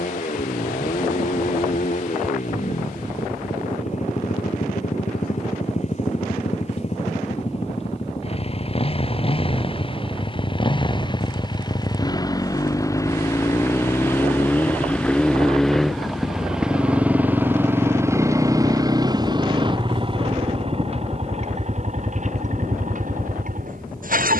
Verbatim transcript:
(no speech)